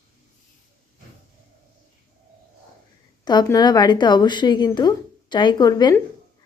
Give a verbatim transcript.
তো আপনারা বাড়িতে অবশ্যই কিন্তু ট্রাই করবেন